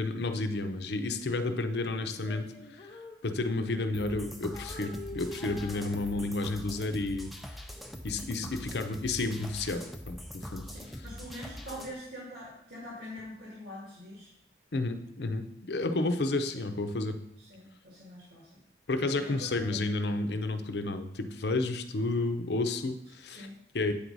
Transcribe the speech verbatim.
novos idiomas. E, e se tiver de aprender honestamente para ter uma vida melhor, eu, eu prefiro. Eu prefiro aprender uma, uma linguagem do zero e, e, e, e, ficar, e sair beneficiado. Pronto, no fundo. Mas pelo menos talvez tenta, tenta aprender um bocadinho antes disso. Uhum, uhum. É o que eu vou fazer, sim, é o que eu vou fazer. Sim, vai ser mais fácil. Por acaso já comecei, mas ainda não, ainda não decorei nada. Tipo, vejo, estudo, ouço, sim. E aí